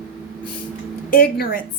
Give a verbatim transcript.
ignorance